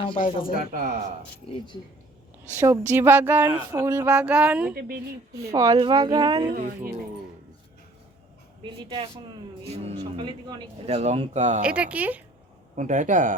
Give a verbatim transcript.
সবজি বাগান, ফুল বাগান, ফল বাগান। এটা লঙ্কা। এটা কি? কোনটা এটা?